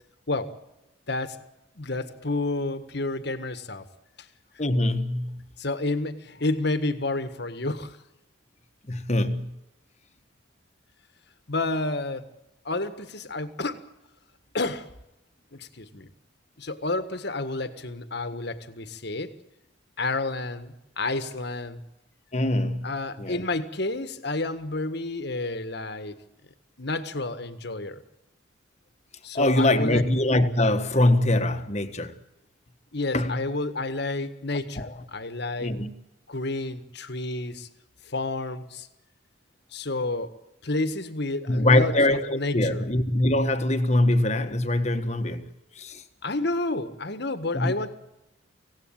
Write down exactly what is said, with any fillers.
Well, that's that's pure pure gamer stuff. Hmm. So it may- it may be boring for you, but other places I excuse me. So other places I would like to I would like to visit Ireland, Iceland. Mm. Uh, in Yeah. my case, I am very uh, like natural enjoyer. Oh, So you I like would na- like you like uh, frontera nature. yes, I will I like nature. I like Hmm. green trees, farms. So places with Right lots there in of Colombia. nature. You, you don't have to leave Colombia for that. It's right there in Colombia. I know, I know, but I want